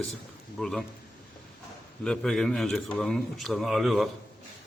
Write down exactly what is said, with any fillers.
Buradan L P G'nin enjektörlerinin uçlarını alıyorlar.